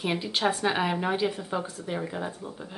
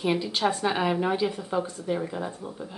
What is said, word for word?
Candied chestnut. I have no idea if the focus is, there we go, that's a little bit better.